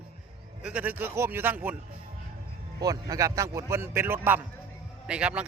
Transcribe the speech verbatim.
คือกระทึกคือโคมอยู่ทั้งพุ่นพุ่นนะครับทั้งพุ่นเพิ่นเป็นรถบัมนี่ครับ